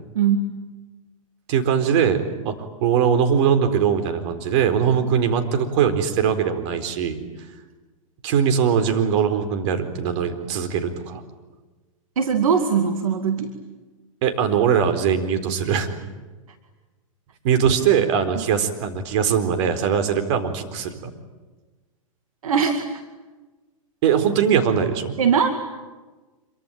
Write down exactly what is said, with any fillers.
うん。っていう感じで、あ、俺はオナホムなんだけど、みたいな感じで、オナホム君に全く声を似せてるわけでもないし、急にその自分がオナホム君であるって名乗り続けるとか。え、それどうすんのその時。え、あの、俺らは全員ミュートする。ミュートして、あの、気がす、あの、気が済むまで喋らせるか、もうキックするか。え、本当に意味わかんないでしょ？え、なん、